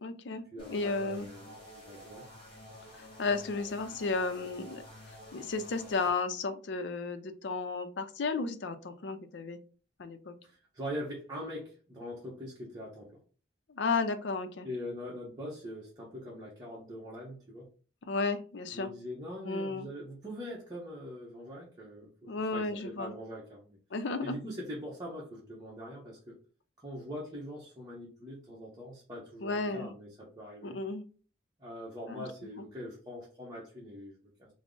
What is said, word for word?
OK et heu heu, ce que je voulais savoir c'est, hem, ces stages c'était un sorte, heu, de temps partiel ou c'était un temps plein que tu avais à l'époque? Genre il y avait un mec dans l'entreprise qui était à temps plein Ah d'accord, OK. et heu, no notre boss, heu, c'était un peu comme la carotte devant l'âne, tu vois? Ouais, bien Il sûr. disait: «Non mais Mmh. vous allez vous pouvez être comme, heu, Jean-Jacques, heu», faut Ouais, enfin il ouais, je s'appelait pas vois. Jean-Jacques, hein, mais et du coup, c'était pour ça moi que je demandais rien parce que quand je vois que les gens se font manipuler de temps en temps, c'est pas toujours le Ouais. cas, mais ça peut Mmh arriver. mh. Heu, genre Ouais, moi je c'est comprends. OK, je prends je prends ma thune et je me casse.